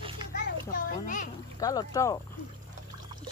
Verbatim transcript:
cá lột trâu.